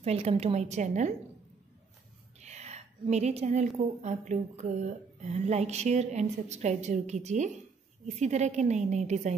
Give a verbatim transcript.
Welcome to my channel. मेरे channel को आप लोग लाइक शेयर एंड सब्सक्राइब जरूर कीजिए। इसी तरह के नए नए डिज़ाइन